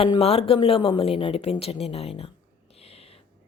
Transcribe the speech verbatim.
మార్గంలో మమ్మల్ని నడిపించండి నాయన.